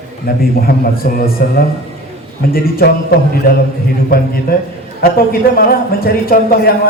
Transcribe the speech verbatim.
Nabi Muhammad shallallahu alaihi wasallam menjadi contoh di dalam kehidupan kita, atau kita malah mencari contoh yang lain?